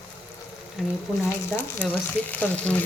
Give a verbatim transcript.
आणि पुन्हा एकदा व्यवस्थित परतून